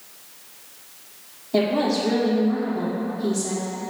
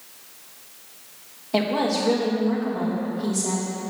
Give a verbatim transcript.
It was really remarkable, he said.